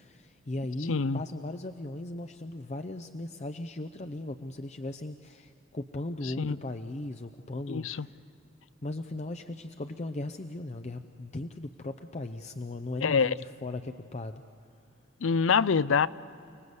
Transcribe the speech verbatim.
E aí Sim. passam vários aviões mostrando várias mensagens de outra língua, como se eles estivessem culpando Sim. outro país, ocupando... Isso. Mas no final acho que a gente descobre que é uma guerra civil, né? Uma guerra dentro do próprio país, não, não é ninguém é... de fora que é culpado. Na verdade,